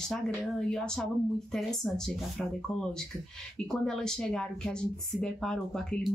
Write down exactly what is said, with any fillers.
Instagram, e eu achava muito interessante, gente, a fralda ecológica. E quando elas chegaram, que a gente se deparou com aquele